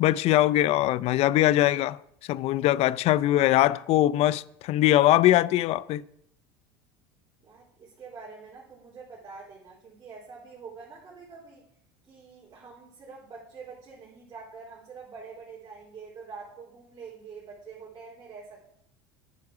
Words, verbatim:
बच जाओगे और मज़ा भी आ जाएगा। समुद्र का अच्छा व्यू है, रात को मस्त ठंडी हवा भी आती है वहाँ पे। यार इसके बारे में ना तुम मुझे बता देना, क्योंकि ऐसा भी होगा ना कभी कभी कि हम सिर्फ बच्चे बच्चे नहीं जाकर हम सिर्फ बड़े बड़े जाएंगे तो रात को घूम लेंगे, बच्चे होटल में रह सकते।